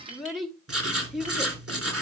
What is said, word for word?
You ready? Here we go.